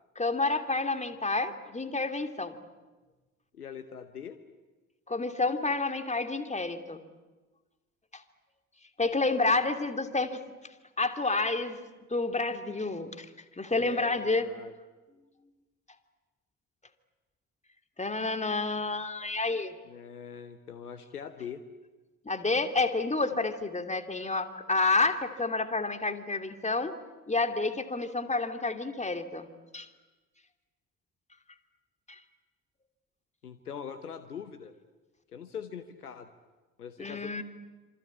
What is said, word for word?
Câmara Parlamentar de Intervenção. E a letra D? Comissão Parlamentar de Inquérito. Tem que lembrar desse, dos tempos atuais do Brasil. Você lembrar de. Verdade. Tananana. E aí? É, então eu acho que é a D. A D? É, tem duas parecidas, né? Tem a A, que é a Câmara Parlamentar de Intervenção, e a D, que é a Comissão Parlamentar de Inquérito. Então, agora eu tô na dúvida, que eu não sei o significado, mas eu sei que as outras- Hum,